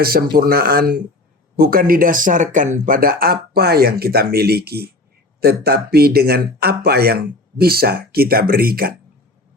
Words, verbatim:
Kesempurnaan bukan didasarkan pada apa yang kita miliki, tetapi dengan apa yang bisa kita berikan.